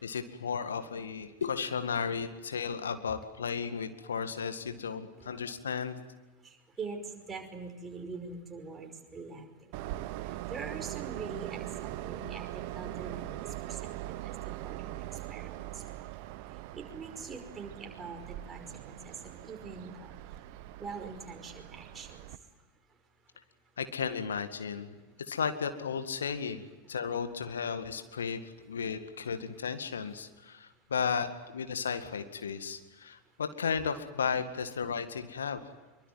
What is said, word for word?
Is it more of a cautionary tale about playing with forces you don't understand? It's definitely leaning towards the latter. There are some really unsettling ethical dilemmas presented as the modern experiments. It makes you think about the consequences of even uh, well-intentioned actions. I can imagine. It's like that old saying, the road to hell is paved with good intentions, but with a sci fi twist. What kind of vibe does the writing have?